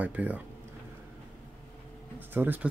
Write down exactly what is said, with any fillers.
Hyper. So let's put